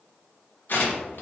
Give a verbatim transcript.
(no speech)